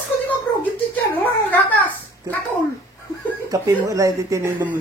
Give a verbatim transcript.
Hindi ko bro, gintit yan. Mga gatas. Katol. Kape mo lang, titinin mo.